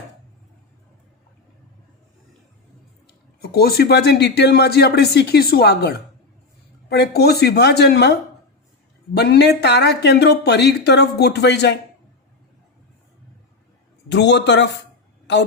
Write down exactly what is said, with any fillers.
કોષ વિભાજન ડિટેલમાં જે આપણે શીખીશું આગળ, પણ એ કોષ વિભાજનમાં બંને તારા કેન્દ્રો પરિઘ તરફ ગોઠવાઈ જાય, ધ્રુવો તરફ.